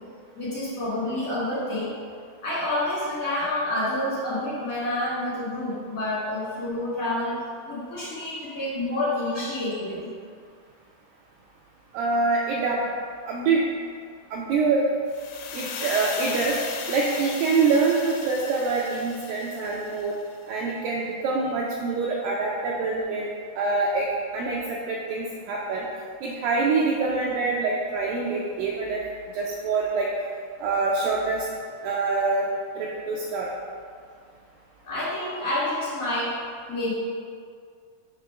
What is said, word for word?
which is probably a good thing. I always rely on others a bit when I am with a group, but uh, solo travel would push me to take more initiative. Uh, it up, update, update it, uh, it does. Like we can learn to trust our instincts and more, and it can become much more adaptable when uh, ex- unaccepted things happen. It highly recommended like trying it even if just for like uh, shortest uh, trip to start. I think I just might. Maybe